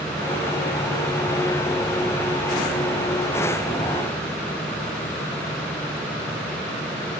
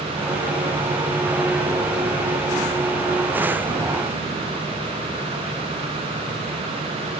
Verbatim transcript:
(no speech)